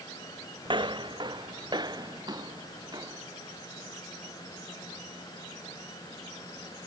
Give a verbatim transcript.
(no speech)